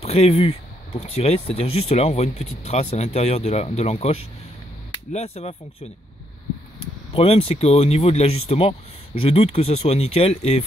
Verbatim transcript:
prévu pour tirer, c'est-à-dire juste là, on voit une petite trace à l'intérieur de l'encoche. Là, ça va fonctionner. Le problème, c'est qu'au niveau de l'ajustement, je doute que ce soit nickel et